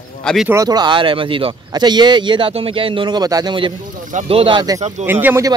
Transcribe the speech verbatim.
अभी थोड़ा थोड़ा आ रहा है मसीह तो। अच्छा ये ये दांतों में क्या इन दोनों का बता दें मुझे। दो दांत हैं इनके। मुझे